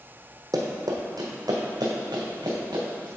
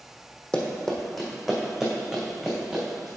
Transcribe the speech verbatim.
(no speech)